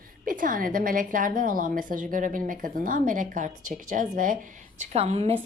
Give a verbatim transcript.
Bir tane de meleklerden olan mesajı görebilmek adına melek kartı çekeceğiz ve çıkan mesaj